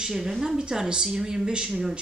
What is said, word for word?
şeylerinden bir tanesi yirmi yirmi beş milyon